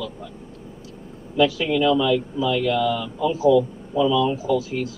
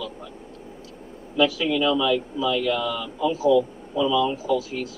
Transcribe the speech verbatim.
look like. Next thing you know, my my uh, uncle, one of my uncles, he's